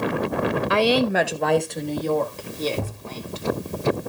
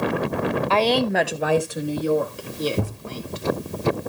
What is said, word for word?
I ain't much wise to New York, he explained.